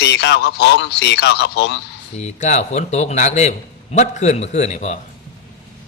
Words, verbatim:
สี่เก้าครับผมสี่เก้าครับผมสี่เก้าฝนตกหนักเด้มัดขึ้นเมื่อคืนนี่พ่อ